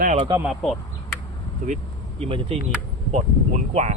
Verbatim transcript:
แรกเราก็มาปลดสวิตช์ emergency นี้ปลดหมุนขวา